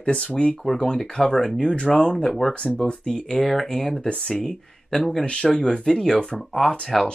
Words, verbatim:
This week we're going to cover a new drone that works in both the air and the sea. Then we're going to show you a video from Autel